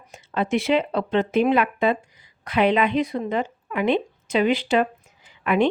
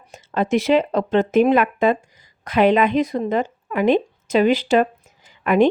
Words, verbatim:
अतिशय अप्रतिम लागतात, खायलाही सुंदर आणि चविष्ट आणि